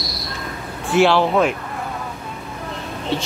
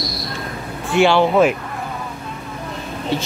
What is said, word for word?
教会。